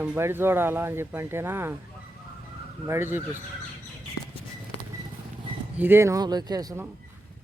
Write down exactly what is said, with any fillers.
బడి చూడాలా అని చెప్పి అంటేనా బడి చూపిస్తా. ఇదేను లొకేషను.